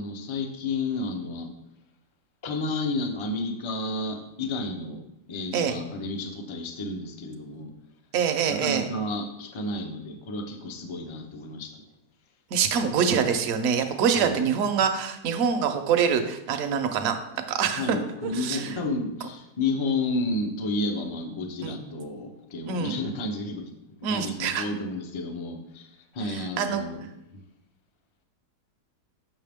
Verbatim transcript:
最近あのたまになんかアメリカ以外の映画がアカデミー賞取ったりしてるんですけれども、ええなかなか聞かないので、これは結構すごいなって思いましたね。で、しかもゴジラですよね。やっぱゴジラって日本が、日本が誇れる、あれなのかななんか。はい、日本多分日本といえば、まあ、ゴジラとポケモンみたいな感じで結構多いと思うんですけども、はい、あの